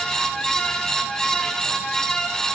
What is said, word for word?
(no speech)